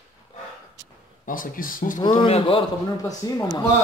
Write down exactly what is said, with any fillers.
Nossa, que susto que eu tomei agora. Tô olhando pra cima, mano. Mano.